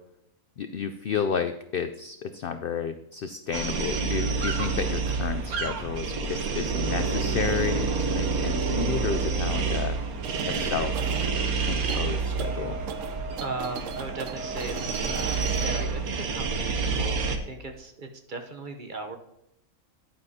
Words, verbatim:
y- you feel like it's it's not very sustainable. Do you, do you think that your current schedule is, is, is necessary to make ends meet, or is it kind of like a, a self-imposed schedule? Um, I would definitely say it's uh, yeah, I think a combination of both. I think it's it's definitely the hour